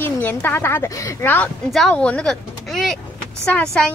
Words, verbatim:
黏哒哒的。然后你知道我那个，因为下山